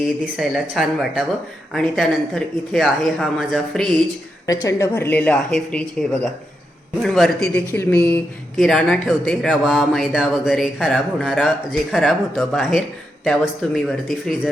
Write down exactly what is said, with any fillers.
दिसायला छान वाटावं. आणि त्यानंतर इथे आहे हा माझा फ्रीज, प्रचंड भरलेला आहे फ्रीज. हे बघा, पण वरती देखील मी किराणा ठेवते, रवा मैदा वगैरे खराब होणारा जे खराब होतं बाहेर त्या वस्तू मी वरती फ्रीजर